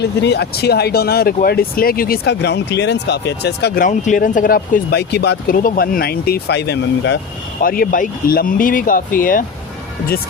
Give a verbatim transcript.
इतनी अच्छी हाइट होना रिक्वायर्ड इसलिए क्योंकि इसका ग्राउंड क्लियरेंस काफ़ी अच्छा है। इसका ग्राउंड क्लियरेंस अगर आपको इस बाइक की बात करूँ तो one ninety five M M का है और ये बाइक लंबी भी काफ़ी है, जिसकी